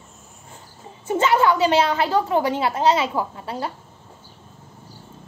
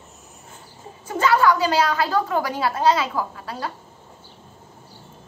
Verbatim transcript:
Sumjang thau de maya haidok ro bani ngatang ngai kho ngatang ga